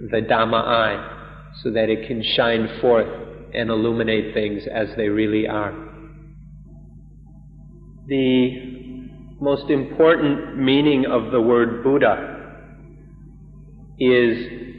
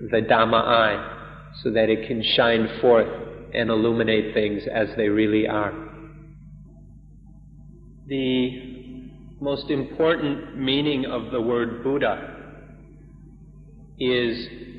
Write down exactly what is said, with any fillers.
the Dhamma eye, so that it can shine forth and illuminate things as they really are. The most important meaning of the word Buddha is